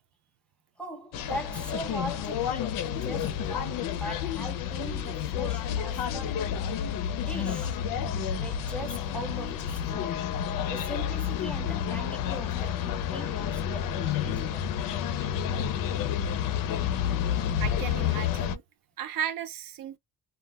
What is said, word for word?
Oh, that's so hard to follow. Just one minute. I think it's just an It is, yes, it's just out of this world. The simplicity and the grandeur of the complete was I can imagine. I had a sim-